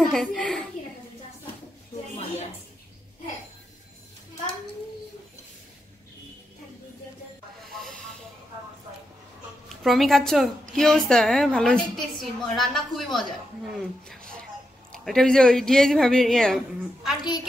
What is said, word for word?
প্রমি খাচ্ছ কি অবস্থা? হ্যাঁ ভালো টেস্টি, রান্না খুবই মজা। হুম এটা ওই যে ডিএজি ভাবি আন্টি